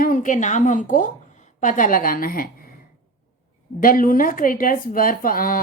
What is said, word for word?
उनके नाम हमको पता लगाना है। The lunar craters were